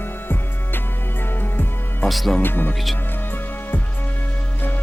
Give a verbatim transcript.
Asla unutmamak için.